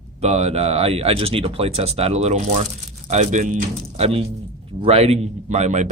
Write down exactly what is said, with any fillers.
but uh, I I just need to play test that a little more. I've been I've been writing my my